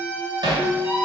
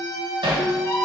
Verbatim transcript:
(no speech)